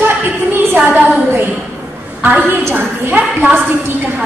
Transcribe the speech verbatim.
इतनी ज्यादा हो गई। आइए जानते हैं प्लास्टिक की कहानी।